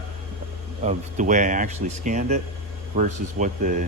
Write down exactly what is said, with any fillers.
of the way I actually scanned it versus what the